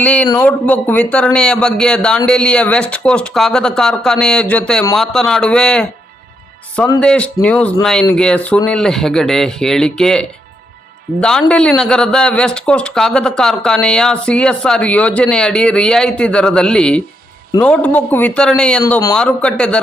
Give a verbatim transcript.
Notebook ವಿತರಣೆಯ ಬಗ್ಗೆ ದಾಂಡೇಲಿಯ West coast ಕಾಗದ ಕಾರ್ಖಾನೆಯ ಜೊತೆ ಮಾತನಾಡುವೆ. ಸಂದೇಶ್ ನ್ಯೂಸ್ ನೈನ್ಗೆ ಸುನಿಲ್ ಹೆಗಡೆ ಹೇಳಿಕೆ. ದಾಂಡೇಲಿ ನಗರದ ವೆಸ್ಟ್ ಕೋಸ್ಟ್ ಕಾಗದ ಕಾರ್ಖಾನೆಯ ಸಿ ಎಸ್ ಆರ್ ಯೋಜನೆಯಡಿ ರಿಯಾಯಿತಿ ದರದಲ್ಲಿ ನೋಟ್ಬುಕ್ ವಿತರಣೆ ಎಂದು ಮಾರುಕಟ್ಟೆ ದರ